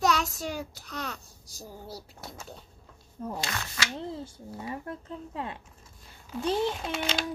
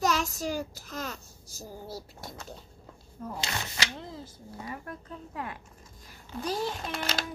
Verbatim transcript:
That's a cat. Significant. Oh, okay. Significant. The end.